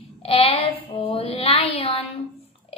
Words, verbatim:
L for lion.